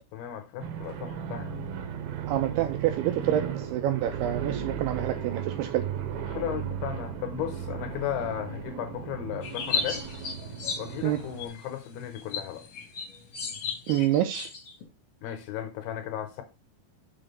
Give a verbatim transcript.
تمام عارفها بتبقى تحفة. عملتها قبل كده في البيت وطلعت جامدة، فماشي ممكن أعملها لك تاني مفيش مشكلة. حلو أوي اتفقنا. طب بص أنا كده هجيب بعد بكرة الأسباخ وأنا جاي مم. وأجيلك ونخلص الدنيا دي كلها بقى. ماشي. ماشي زي ما اتفقنا كده على الساعة.